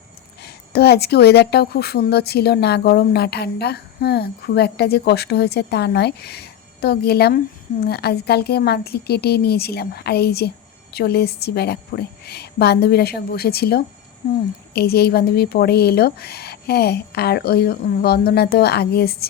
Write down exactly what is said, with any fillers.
তো আজকে ওয়েদারটাও খুব সুন্দর ছিল, না গরম না ঠান্ডা, হ্যাঁ খুব একটা যে কষ্ট হয়েছে তা নয়। তো গেলাম, আজকালকে মান্থলি কেটেই নিয়েছিলাম। আর এই যে চলে এসেছি ব্যারাকপুরে, বান্ধবীরা সব বসেছিল। হুম এই যে এই বান্ধবী পরে এলো, হ্যাঁ আর ওই বন্দনা তো আগে এসছে,